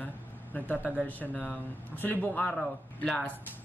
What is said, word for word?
Nagtatagal siya ng, actually buong araw, last